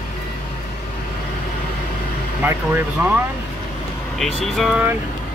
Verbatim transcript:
Microwave is on, A C's on.